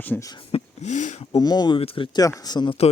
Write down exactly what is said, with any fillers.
Умови відкриття санаторію